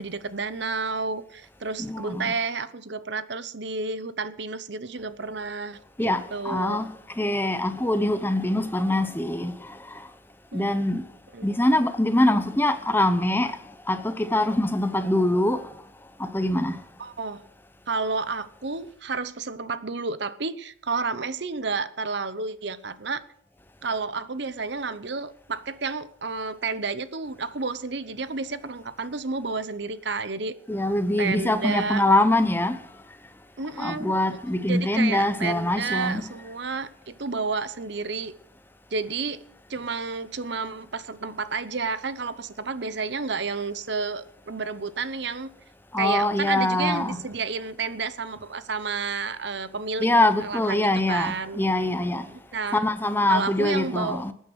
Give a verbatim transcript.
di dekat danau, terus kebun teh aku juga pernah, terus di hutan pinus gitu juga pernah Ya, gitu. oke. Aku di hutan pinus pernah sih. Dan di sana ba- gimana? Maksudnya rame atau kita harus pesan tempat dulu atau gimana? Oh, kalau aku harus pesen tempat dulu, tapi kalau rame sih nggak terlalu ya, karena kalau aku biasanya ngambil paket yang eh, tendanya tuh aku bawa sendiri, jadi aku biasanya perlengkapan tuh semua bawa sendiri Kak. Jadi Ya lebih bisa punya tenda, pengalaman ya uh, mm-mm. buat bikin Jadi kayak tenda segala tenda macam. semua itu bawa sendiri. Jadi cuma cuma pesen tempat aja kan. Kalau pesen tempat biasanya nggak yang seberebutan yang Oh kayak kan ada juga yang ya, disediain tenda sama pe- sama eh, pemilik ya betul, lahan ya gitu ya, kan. ya ya ya. Nah, Sama-sama kalau aku aku juga yang gitu. bawa